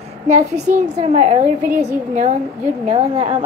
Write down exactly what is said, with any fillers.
Now, if you've seen some of my earlier videos, you've known you've known that um